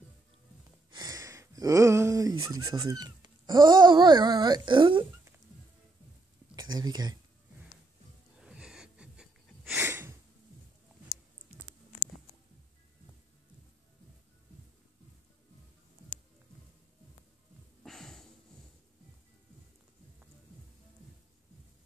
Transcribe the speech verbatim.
Oh, you silly sausage. Oh, right, right, right. Uh. Okay, there we go.